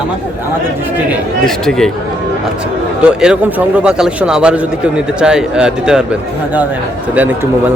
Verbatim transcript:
আমাদের আমাদের ডিস্ট্রিক্টে ডিস্ট্রিক্টেই আচ্ছা। তো এরকম সংগ্রহ বা কালেকশন আবার যদি কেউ নিতে চায় দিতে পারবেন? হ্যাঁ দেওয়া যাবে। তো দেন একটু মোবাইল